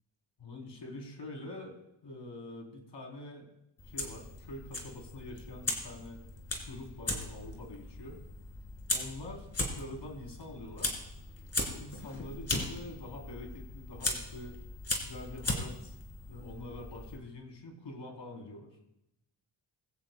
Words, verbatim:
Onun içeriği şöyle, e, bir tane şey var, köy kasabasında yaşayan bir tane grup var, Avrupa'da geçiyor. Onlar dışarıdan insan alıyorlar. İnsanları işte daha bereketli, daha işte güzel bir hayat onlara bahşedeceğini düşünüp kurban falan ediyorlar.